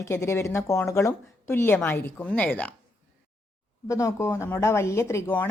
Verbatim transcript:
ക്കെതിരെ വരുന്ന കോണുകളും തുല്യമായിരിക്കും എന്ന് എഴുതാം. ഇപ്പോൾ നോക്കൂ, നമ്മുടെ വലിയ ത്രികോണം